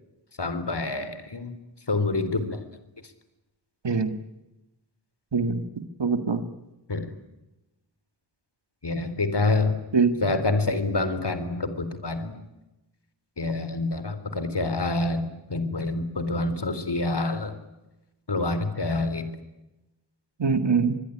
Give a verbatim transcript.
sampai seumur hidup lah. Iya, iya, betul. Hmm. Ya, kita hmm. akan seimbangkan kebutuhan ya antara pekerjaan, kebutuhan sosial, keluarga gitu. Hmm.